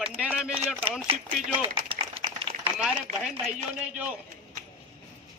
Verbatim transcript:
पंडेरा में जो टाउनशिप की जो हमारे बहन भाइयों ने जो